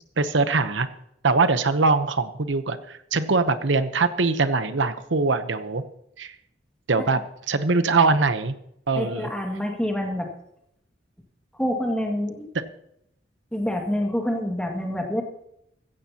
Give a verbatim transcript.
ไปเสิร์ชหาแต่ว่าเดี๋ยวฉันลองของครูดิวก่อนฉันกลัวแบบเรียนถ้าตีกันหลายหลายครูอ่ะเดี๋ยวเดี๋ยวแบบฉันไม่รู้จะเอาอันไหนเออทีละอันบางทีมันแบบครูคนหนึ่งอีกแบบหนึ่งครูคนหนึ่งอีกแบบหนึ่งแบบเลือก